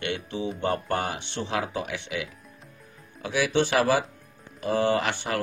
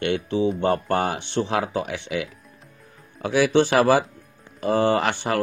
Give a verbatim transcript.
yaitu Bapak Soeharto S E. Oke, itu sahabat, eh, asal